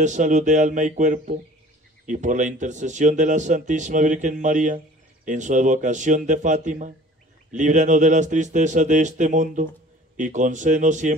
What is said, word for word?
de salud de alma y cuerpo, y por la intercesión de la Santísima Virgen María, en su advocación de Fátima, líbranos de las tristezas de este mundo, y concédenos siempre